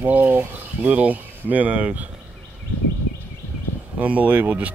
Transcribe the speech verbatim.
Small little minnows. Unbelievable. Just